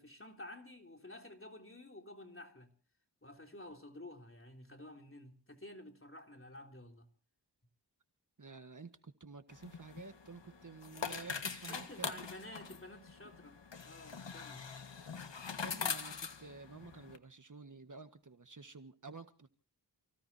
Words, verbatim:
في الشنطة عندي، وفي الآخر جابوا اليويو وجابوا النحلة وقفشوها وصدروها، يعني خدوها مننا. كانت هي اللي بتفرحنا الألعاب دي والله. لا لا، انتوا كنتوا مركزين في حاجات وانا كنت مركز في حاجات ركز مع تانية. البنات، البنات الشاطرة. اه فاهم. بس انا كنت، هما كانوا بيغششوني بقى وانا كنت بغششهم، او انا كنت